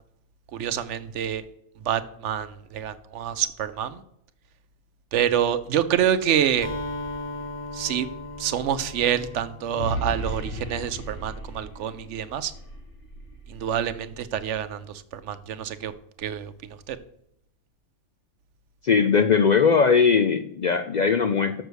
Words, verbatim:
curiosamente Batman le ganó a Superman. Pero yo creo que si somos fiel tanto a los orígenes de Superman como al cómic y demás, indudablemente estaría ganando Superman. Yo no sé qué, qué opina usted. Sí, desde luego hay, ya, ya hay una muestra